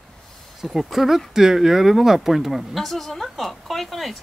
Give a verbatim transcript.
そこくるってやるのがポイントなんだね。あ、そうそう、なんか可愛くないですか？